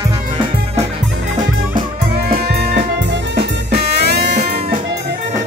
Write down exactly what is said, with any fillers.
(no speech)